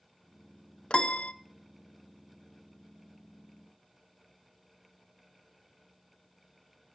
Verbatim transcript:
(no speech)